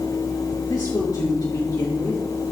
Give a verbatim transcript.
This will do to begin with.